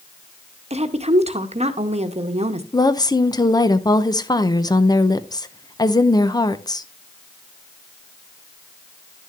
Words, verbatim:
It had become the talk not only of the Leonas. Love seemed to light up all his fires on their lips, as in their hearts.